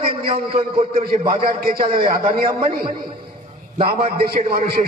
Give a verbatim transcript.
নিয়ন্ত্রণ করতে হবে। বাজার কে চালাবে? আদানি আম্বানি না আমার দেশের মানুষের